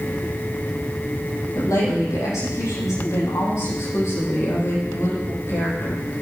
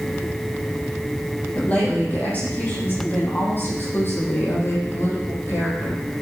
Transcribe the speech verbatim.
But lately, the executions have been almost exclusively of a political character.